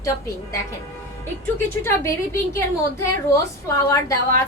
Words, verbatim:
একটা পিঙ্ক, দেখেন একটু কিছুটা বেবি পিঙ্কের মধ্যে রোজ ফ্লাওয়ার দেওয়া